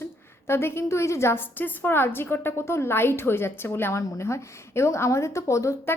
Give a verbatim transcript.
তাতে কিন্তু এই যে জাস্টিস ফর আর জি করটা কোথাও লাইট হয়ে যাচ্ছে বলে আমার মনে হয়। এবং আমাদের তো পদত্যাগ